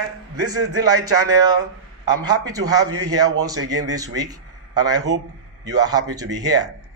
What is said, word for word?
This is Delight Channel. I'm happy to have you here once again this week, and I hope you are happy to be here.